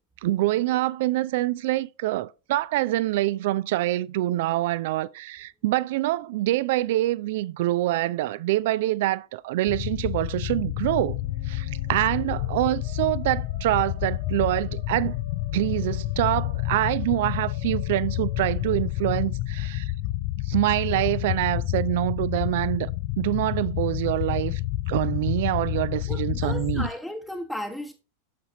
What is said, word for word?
growing up in the sense like uh, not as in like from child to now and all, but you know day by day we grow, and uh, day by day that relationship also should grow, and also that trust, that loyalty. And please stop, I know I have few friends who try to influence my life, and I have said no to them, and do not impose your life on me or your decisions on Because me. silent comparison